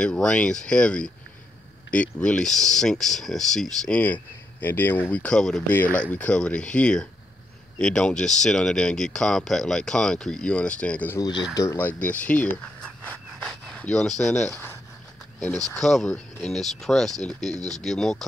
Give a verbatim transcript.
It rains heavy, it really sinks and seeps in. And then when we cover the bed like we covered it here, it don't just sit under there and get compact like concrete, you understand? Because if it was just dirt like this here, you understand that? And it's covered and it's pressed, it, it just get more